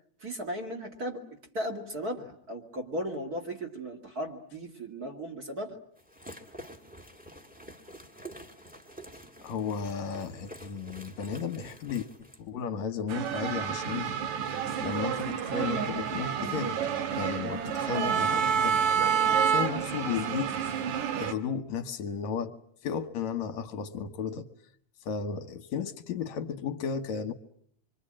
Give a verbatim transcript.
في سبعين منها اكتئب اكتئبوا بسببها، او كبروا موضوع فكره الانتحار دي في دماغهم بسببها. هو البني آدم بيحب يقول أنا عايز أموت عادي، عشان لما أنت تتخيل إنك بتموت بتهرب. يعني لما بتتخيل إنك بتموت تخيل نفسه بيديك هدوء نفسي، إن هو في أوبشن إن أنا أخلص من كل ده. ففي ناس كتير بتحب تقول كده كنوع